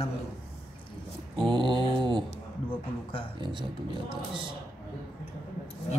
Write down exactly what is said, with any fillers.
Oh, dua puluh K. Yang satu di atas.